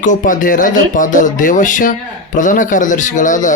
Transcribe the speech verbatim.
ಕೋಪಾಧ್ಯಾಯರಾದ father ದೇವಶ್ಯ, ಪ್ರಧಾನ ಕಾರ್ಯದರ್ಶಿಗಳಾದ